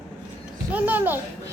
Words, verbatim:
Ne ne ne?